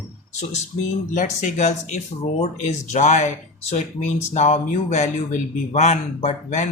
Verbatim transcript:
So it means, let's say girls, if road is dry, so it means now mu value will be one, but when